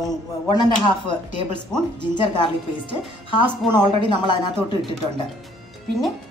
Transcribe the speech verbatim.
one and a half tablespoon ginger garlic paste, half spoon already നമ്മൾ അതിനകത്തോട്ട് ഇട്ടിട്ടുണ്ട്. പിന്നെ